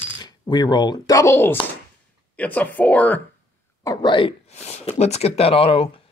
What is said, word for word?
We roll doubles. It's a four. All right. Let's get that auto